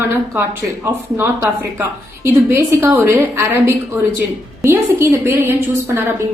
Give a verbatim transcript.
காற்று of north Africa. இது பேசிக்கா ஒரு அரபிக் ஒரிஜின். மியாசகி இந்த பேரை ஏன் சூஸ் பண்ணாரு அப்படின்னு